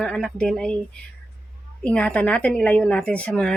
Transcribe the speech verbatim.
Mga anak din ay ingatan natin, ilayo natin sa mga